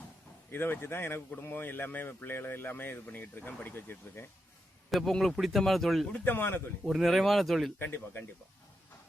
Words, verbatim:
இதை வச்சு தான் எனக்கு குடும்பம் எல்லாமே பிள்ளைகளை எல்லாமே இது பண்ணிக்கிட்டு இருக்கேன், படிக்க வச்சுட்டு இருக்கேன். இப்போ உங்களுக்கு பிடித்தமான தொழில்? பிடித்தமான தொழில், ஒரு நிறைவான தொழில். கண்டிப்பா கண்டிப்பா.